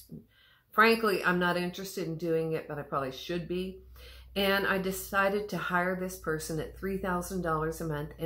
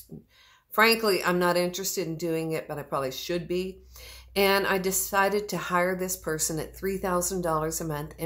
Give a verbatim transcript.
Frankly, I'm not interested in doing it, but I probably should be. And I decided to hire this person at three thousand dollars a month